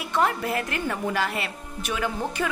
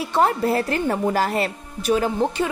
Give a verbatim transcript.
एक और बेहतरीन नमूना है जो न मुख्य